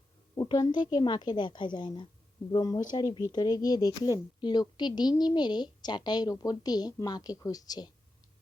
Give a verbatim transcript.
উঠোন থেকে মাকে দেখা যায় না। ব্রহ্মচারী ভিতরে গিয়ে দেখলেন লোকটি ডিঙি মেরে চাটাইয়ের ওপর দিয়ে মাকে খুঁজছে।